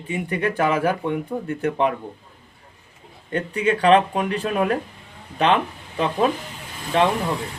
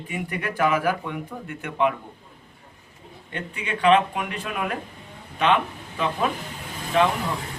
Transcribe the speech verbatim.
তিন থেকে চার হাজার পর্যন্ত দিতে পারবো। এর থেকে খারাপ কন্ডিশন হলে দাম তখন ডাউন হবে।